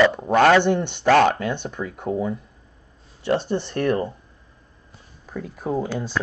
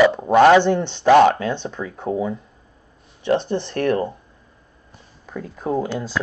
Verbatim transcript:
Rising Stock, man, that's a pretty cool one. Justice Hill. Pretty cool insert.